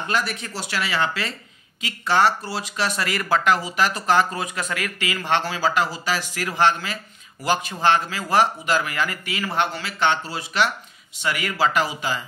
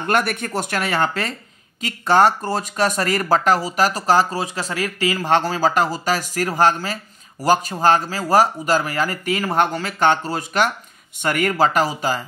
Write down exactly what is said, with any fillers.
अगला देखिए क्वेश्चन है यहाँ पे कि काकरोच का शरीर बटा होता है, तो काकरोच का शरीर तीन भागों में बटा होता है, सिर भाग में, वक्ष भाग में व उदर में, यानी तीन भागों में काकरोच का शरीर बटा होता है।